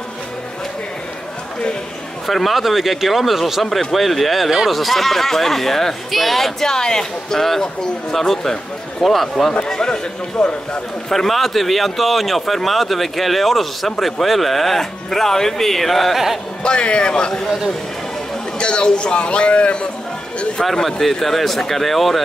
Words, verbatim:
Fermatevi che i chilometri sono sempre quelli, eh? Le ore sono sempre quelli, eh? Sì, eh, salute. Con l'acqua? Fermatevi Antonio, fermatevi che le ore sono sempre quelle, eh? Bravo, è vero. Eh. Fermati Teresa che le ore